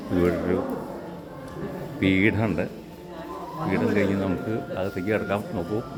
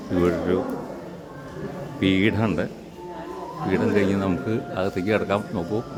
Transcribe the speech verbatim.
ഇവിടെ ഒരു പീഠമുണ്ട്. പീഠം കഴിഞ്ഞ് നമുക്ക് അകത്തേക്ക് കിടക്കാം. നോക്കൂ,